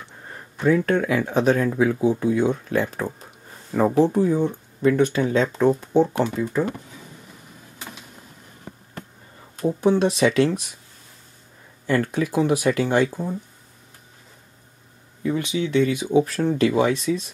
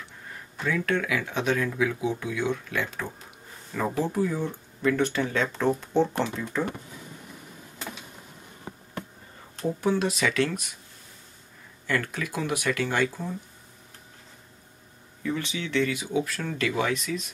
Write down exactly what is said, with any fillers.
Printer and other hand will go to your laptop. Now go to your Windows ten laptop or computer. Open the settings and click on the setting icon. You will see there is option devices.